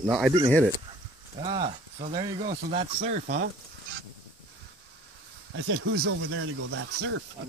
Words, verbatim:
No, I didn't hit it. Ah, so there you go. So that's surf, huh? I said, who's over there? And they go, that's surf.